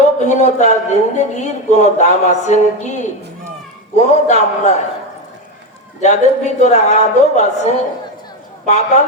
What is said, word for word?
হীনতার জিন্দেগির কোন দাম আছে নাকি? কোন দাম নাই। যাদের ভিতরে আদব আছে, পাতাল